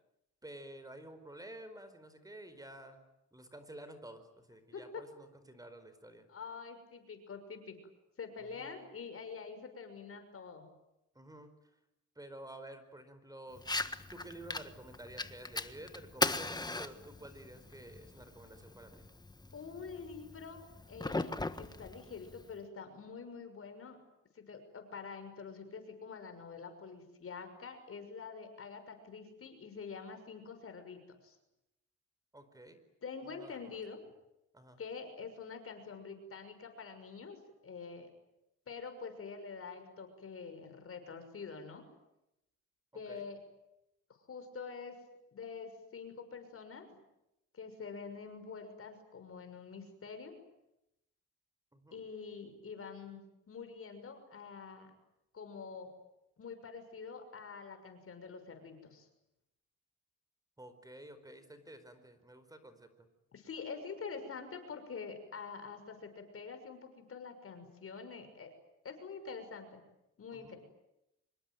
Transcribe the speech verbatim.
pero hay un problema y no sé qué, y ya los cancelaron todos, así que ya por eso no continuaron la historia. Ay, típico, típico. Se pelean y ahí, ahí se termina todo. Uh-huh. Pero a ver, por ejemplo, ¿tú qué libro me recomendarías que hayas leído? Yo te recomiendo, pero ¿tú cuál dirías que es una recomendación para ti? Un libro eh, que está ligerito, pero está muy, muy bueno. Si te, para introducirte así como a la novela policíaca, es la de Agatha Christie y se llama Cinco cerditos. Ok. Tengo no, entendido no. que es una canción británica para niños, eh, pero pues ella le da el toque retorcido, ¿no? Okay. Que justo es de cinco personas que se ven envueltas como en un misterio. Uh-huh. y, y van muriendo a, como muy parecido a la canción de los cerditos. Ok, ok, está interesante, me gusta el concepto. Sí, es interesante porque a, hasta se te pega así un poquito la canción, eh, es muy interesante, muy uh-huh. interesante.